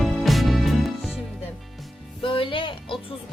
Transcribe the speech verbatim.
Şimdi böyle otuz